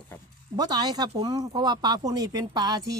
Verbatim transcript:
ครับบ่ตายครับผมเพราะว่าปลาพวกนี้เป็นปลาที่